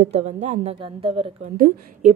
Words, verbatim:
வந்து அந்த கந்தவருக்கு வந்து